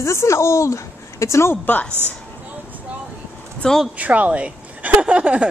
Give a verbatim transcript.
Is this an old, it's an old bus. It's an old trolley. It's an old trolley.